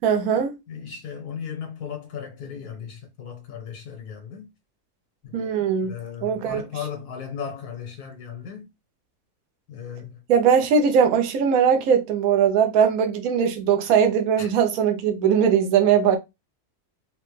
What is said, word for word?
Hı hı. E işte onun yerine Polat karakteri geldi. İşte Polat kardeşler geldi. Hmm, o E, Ale- garipmiş. pardon, Alemdar kardeşler geldi. E, Ya ben şey diyeceğim, aşırı merak ettim bu arada. Ben böyle gideyim de şu doksan yedi bölümden sonra gidip bölümleri izlemeye bak.